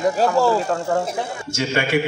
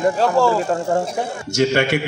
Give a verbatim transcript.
যে প্যাকেট